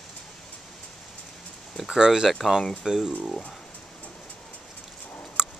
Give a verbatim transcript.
The crows at Kung Fu.